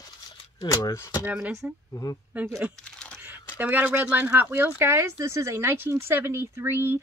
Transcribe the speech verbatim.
Anyways. Reminiscent? Mm-hmm. Okay. Then we got a Redline Hot Wheels, guys. This is a nineteen seventy-three